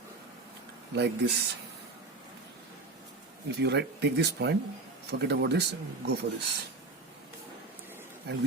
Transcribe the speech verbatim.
like this. If you write, take this point, forget about this, go for this. And